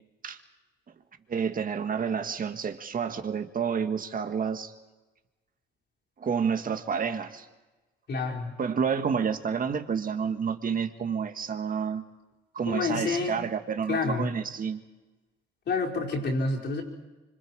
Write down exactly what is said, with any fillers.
de tener una relación sexual, sobre todo, y buscarlas con nuestras parejas. Claro. Por ejemplo, él como ya está grande, pues ya no, no tiene como esa, como Como esa ese, descarga, pero claro, nosotros jóvenes sí. claro, porque pues nosotros